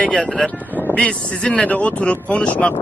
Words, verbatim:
geldiler. Biz sizinle de oturup konuşmak